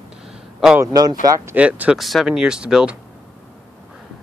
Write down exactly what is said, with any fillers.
Oh, known fact, it took seven years to build.